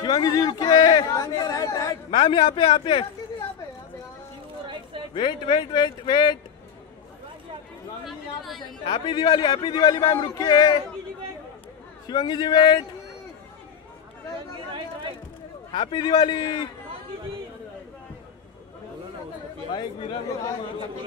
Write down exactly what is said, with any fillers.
शिवांगी जी रुकिए मैम, यहाँ पे यहाँ पे wait wait wait wait. Happy Diwali happy Diwali ma'am, रुकिए। शिवांगी जी वेट। हैप्पी दिवाली भाई।